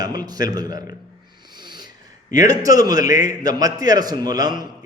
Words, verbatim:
செயல்படுகிறார்கள். எடுத்தது முதலே இந்த மத்திய அரசின் மூலம்